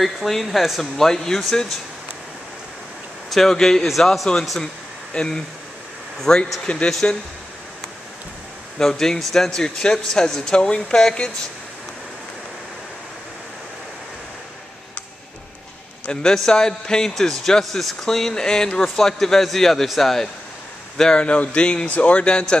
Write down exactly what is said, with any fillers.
Brake clean has some light usage. Tailgate is also in some in great condition. No dings, dents, or chips. Has a towing package. And this side, paint is just as clean and reflective as the other side. There are no dings or dents